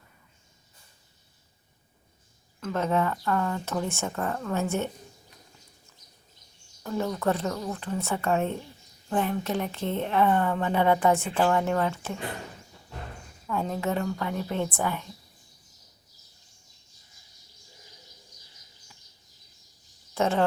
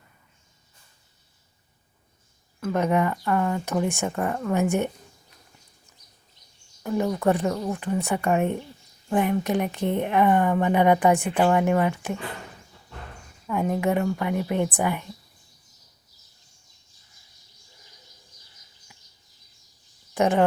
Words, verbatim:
बघा थोडी सकाळ म्हणजे लवकर उठून सकाळी व्यायाम केला की मनाला ताजेतवाने वाटते आणि गरम पाणी प्यायचं आहे. तर